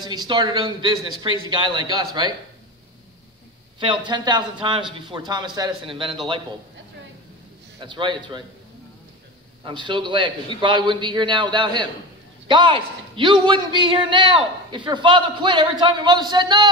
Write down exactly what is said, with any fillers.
and he started his own business, crazy guy like us, right? Failed ten thousand times before Thomas Edison invented the light bulb. That's right. That's right, it's right. I'm so glad, because we probably wouldn't be here now without him. Guys, you wouldn't be here now if your father quit every time your mother said no.